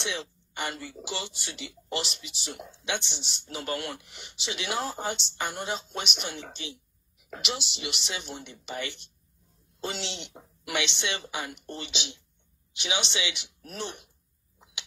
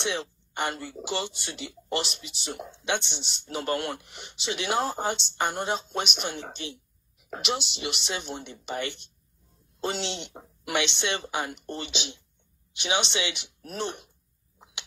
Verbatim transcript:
hotel and we got to the hospital. That is number one. So they now ask another question again. Just yourself on the bike? Only myself and O G? She now said, no.